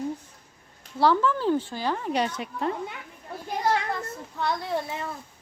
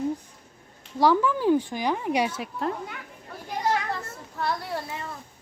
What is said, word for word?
Lamba mıymış o ya gerçekten? O lambası parlıyor Leon.